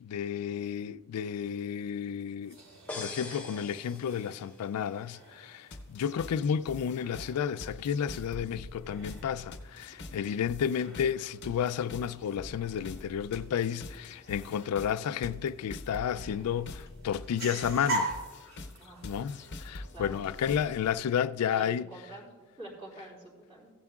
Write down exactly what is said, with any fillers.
de, de, por ejemplo, con el ejemplo de las empanadas, yo creo que es muy común en las ciudades. Aquí en la Ciudad de México también pasa. Evidentemente, si tú vas a algunas poblaciones del interior del país, encontrarás a gente que está haciendo tortillas a mano, ¿no? Bueno, acá en la, en la ciudad ya hay...